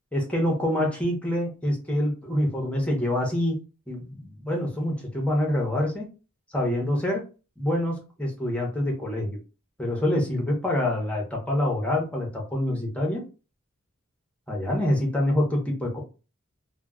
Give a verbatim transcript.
Es que no coma chicle, es que el uniforme se lleva así. Y bueno, estos muchachos van a graduarse sabiendo ser buenos estudiantes de colegio, pero eso les sirve para la etapa laboral, para la etapa universitaria. Allá necesitan es otro tipo de cosas.